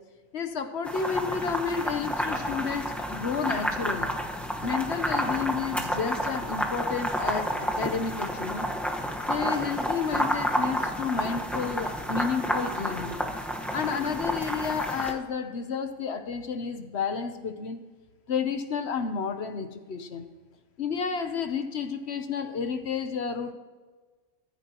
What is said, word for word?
A supportive environment helps students grow naturally. Mental well-being is just as important as academic achievement. A healthy mindset leads to mindful, meaningful learning. And another area as that deserves the attention is balance between traditional and modern education. India has a rich educational heritage uh,